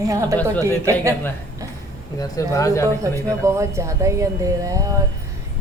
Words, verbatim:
यहाँ तक तो ठीक है। घर से बाहर जाने के लिए बहुत ज़्यादा ही अंधेरा है और